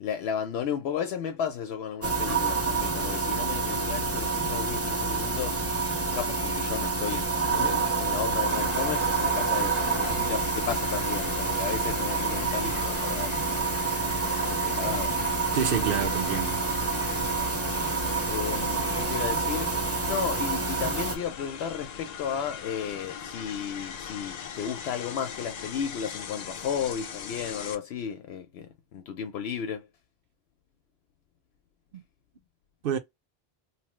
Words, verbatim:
Le, le abandoné un poco. A veces me pasa eso con algunas películas también, como que si no me engancho el cinco o diez segundos, capaz que yo no estoy en, en la otra de Transformers, me pasa eso. Te pasa también, como que a veces como que no salís con la verdad. Sí, sí, claro, te entiendo. Eh, ¿Qué te iba a decir? No, y, y también te iba a preguntar respecto a eh, si, si te gusta algo más que las películas en cuanto a hobbies también o algo así, eh, que en tu tiempo libre. Pues